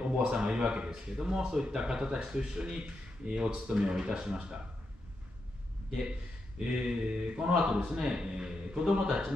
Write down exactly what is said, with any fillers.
お坊さんがいるわけですけれども、そういった方たちと一緒に、えー、お勤めをいたしました。で、えー、この後ですね、えー、子どもたち